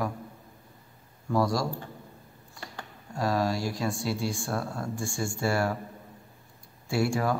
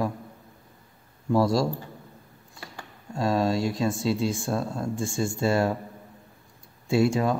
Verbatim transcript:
model. Uh, you can see this. Uh, this is the data